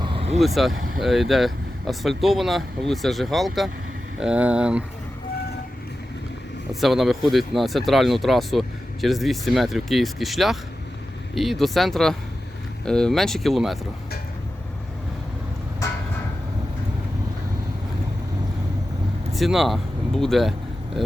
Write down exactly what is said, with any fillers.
Вулиця йде асфальтована, вулиця Жигалка. Оце вона виходить на центральну трасу через двісті метрів Київський шлях і до центру менше кілометра. Ціна буде